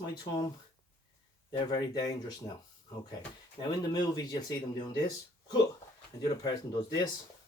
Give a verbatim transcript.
my thumb. They're very dangerous now. Okay. Now in the movies you'll see them doing this. And the other person does this.